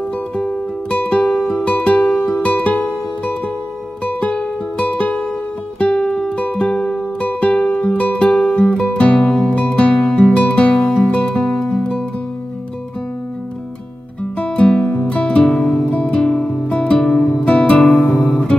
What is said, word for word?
(no speech)